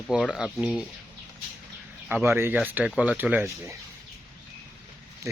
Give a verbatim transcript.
পর আপনি আবার এই গাছটায় কলা চলে আসবে।